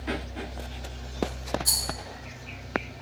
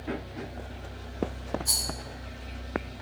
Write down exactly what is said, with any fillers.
(no speech)